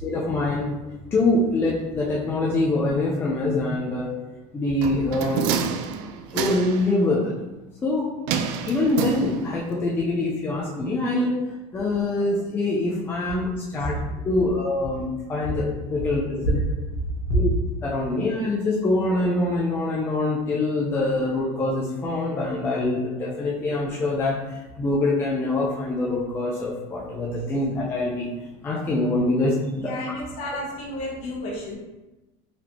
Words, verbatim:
state of mind to let the technology go away from us and uh, be uh, live with it. So even then, hypothetically, if you ask me, I'll uh, say if I am start to um, find the technical result around me, I'll just go on and on and on and on till the root cause is found, and I'll definitely, I'm sure that Google can never find the root cause of whatever the thing that I'll be asking about because the, Yeah, I can start asking with you question.